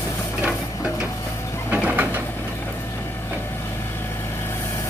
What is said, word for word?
(no speech)